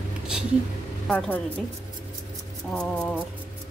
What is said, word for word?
घी paratha ready. और